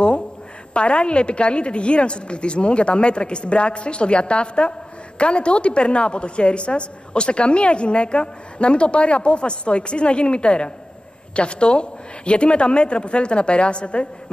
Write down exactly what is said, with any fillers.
Παράλληλα, επικαλείται τη γύρανση του πληθυσμού για τα μέτρα και στην πράξη, στο διατάφτα, κάνετε ό,τι περνά από το χέρι σας, ώστε καμία γυναίκα να μην το πάρει απόφαση στο εξής να γίνει μητέρα. Και αυτό γιατί με τα μέτρα που θέλετε να περάσετε,